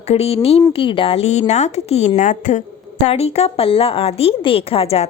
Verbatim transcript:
लकड़ी, नीम की डाली, नाक की नथ, साड़ी का पल्ला आदि देखा जाता